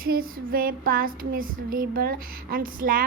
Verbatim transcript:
his way past Miss Rebel and slammed